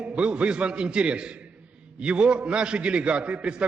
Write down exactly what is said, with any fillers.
был вызван интерес. Его наши делегаты представляют.